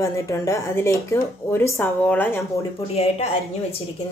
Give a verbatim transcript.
വന്നിട്ടുണ്ട്. അതിലേക്ക് ഒരു സവോള ഞാൻ പൊടി പൊടിയായിട്ട് അരിഞ്ഞു വെച്ചിരിക്കുന്നു.